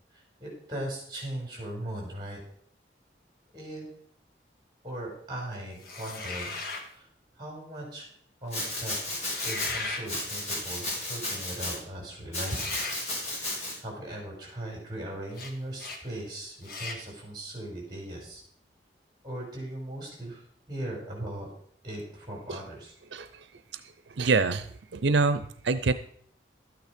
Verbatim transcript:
It does change your mood, right? It or I wondered how much of that is also invisible floating without us realizing. Have you ever tried rearranging your space because of feng shui ideas? Or do you mostly hear about it from others? Yeah, you know, I get